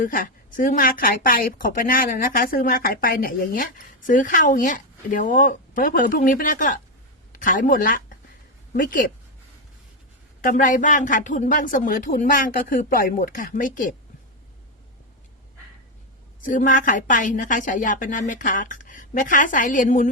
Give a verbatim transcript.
คือค่ะซื้อมาขายไปขอไปหน้าแล้วนะคะซื้อมาขายไปเนี่ยอย่างเงี้ยซื้อเข้าอย่างเงี้ยเดี๋ยวเผลอๆพรุ่งนี้ป้านาก็ขายหมดละไม่เก็บกำไรบ้างขาดทุนบ้างเสมอทุนบ้างก็คือปล่อยหมดค่ะไม่เก็บซื้อมาขายไปนะคะฉายาป้านาแม่ค้าแม่ค้าสายเหรียญหมุน